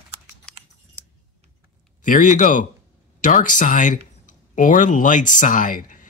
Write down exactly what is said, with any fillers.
There you go. Dark side or light side.